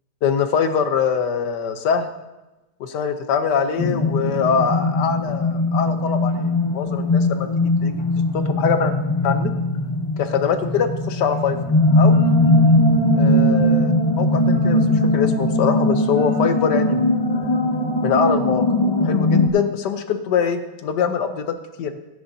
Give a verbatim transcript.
لان فايفر آه، سهل وسهل تتعامل عليه، واعلى اعلى طلب عليه. معظم الناس لما بتيجي تيجي تطلب حاجه من على النت كخدمات وكده بتخش على فايفر او آه، موقع تاني كده بس مش فاكر اسمه بصراحه، بس هو فايفر يعني من اعلى المواقع، حلو جدا. بس مشكلته بقى ايه؟ انه بيعمل ابديتات كتير.